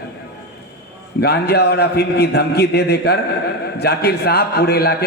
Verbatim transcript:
गांजा और अफीम की धमकी दे देकर जाकिर साहब पूरे इलाके